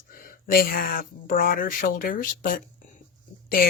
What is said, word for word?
They have broader shoulders, but they're